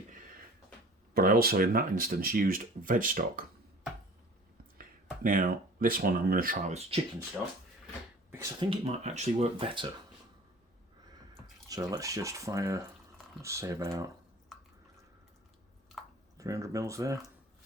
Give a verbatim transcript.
But I also, in that instance, used veg stock. Now, this one I'm going to try with chicken stock, because I think it might actually work better. So let's just fire, let's say about three hundred mils there.